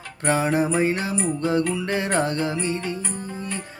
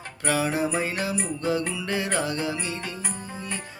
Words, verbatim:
ప్రాణమైన మూగగుండె రాగమిది